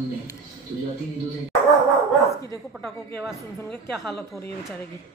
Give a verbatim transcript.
तो जाती नहीं तो इसकी देखो पटाखों की आवाज़ सुन सुन के क्या हालत हो रही है बेचारे की।